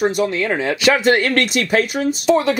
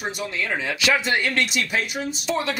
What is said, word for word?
patrons on the internet. Shout out to the M D T patrons for the